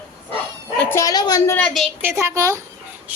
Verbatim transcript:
তো চলো বন্ধুরা দেখতে থাকো।